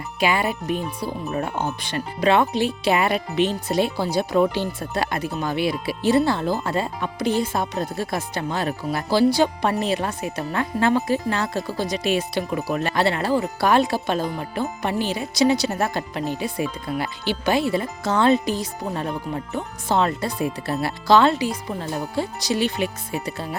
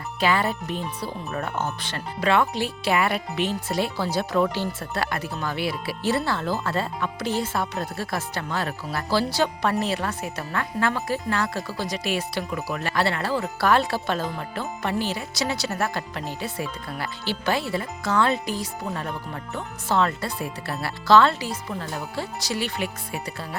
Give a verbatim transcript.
Carrot beans உங்களோட option. ப்ராக்லி, carrot, பீன்ஸ்ல கொஞ்சம் protein சத்து அதிகமாவே இருக்கு. இருந்தாலும் அதை அப்படியே சாப்பிட்றதுக்கு கஷ்டமா இருக்குங்க. கொஞ்சம் பன்னீர்லாம் சேர்த்தோம்னா நமக்கு நாக்குக்கு கொஞ்சம் டேஸ்டும் கொடுக்கும்ல. அதனால ஒரு கால் கப் அளவு மட்டும் பன்னீரை சின்ன சின்னதா கட் பண்ணிட்டு சேர்த்துக்கோங்க. இப்ப இதுல கால் டீஸ்பூன் அளவுக்கு மட்டும் சால்ட் சேர்த்துக்கோங்க. கால் டீஸ்பூன் அளவுக்கு சில்லி ஃபிளேக்ஸ் சேர்த்துக்கோங்க.